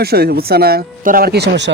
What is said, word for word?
সমস্যা হয়েছে বুঝছ না? তোর আবার কি সমস্যা?